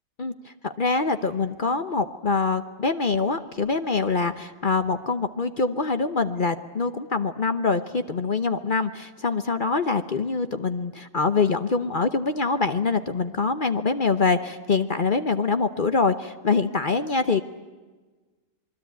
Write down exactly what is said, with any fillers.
Ừm, thật ra á là tụi mình có một, ờ, bé mèo á, kiểu, bé mèo là, ờ, một con vật nuôi chung của hai đứa mình là nuôi cũng tầm một năm rồi, khi tụi mình quen nhau một năm. Xong rồi sau đó là, kiểu như, tụi mình ở về dọn chung ở chung với nhau á bạn, nên là tụi mình có mang một bé mèo về. Thì hiện tại là bé mèo cũng đã một tuổi rồi, và hiện tại á nha thì